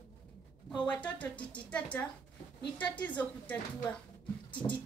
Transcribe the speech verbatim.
Kwa watoto tititata ni tatizo kutatua. Titi